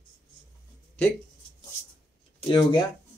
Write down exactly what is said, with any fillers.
ठीक, ये हो गया।